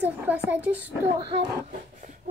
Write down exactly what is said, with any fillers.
The plus I just don't have